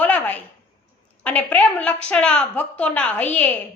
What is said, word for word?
બોલાવાય અને પ્રેમ લક્ષણા ભક્તોના હૈયે